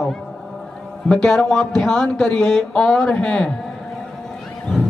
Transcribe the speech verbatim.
मैं कह रहा हूं आप ध्यान करिए और हैं